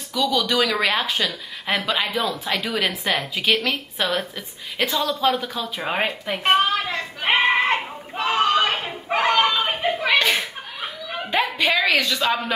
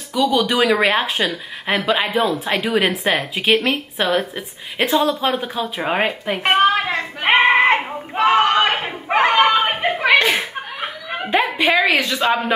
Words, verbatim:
Google doing a reaction, and but I don't. I do it instead. You get me? So it's it's it's all a part of the culture. All right. Thanks. That Perry is just obnoxious.